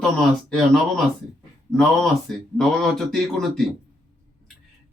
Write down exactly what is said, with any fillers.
সপ্তম আছে, নবম আছে, নবম আছে, নবম হচ্ছে ত্রিকোণ তিন,